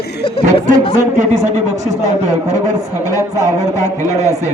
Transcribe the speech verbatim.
प्रत्येक जण केटीसाठी बक्षीस लावतोय. खरोखर सगळ्यांचा आवडता खेळाडू असेल.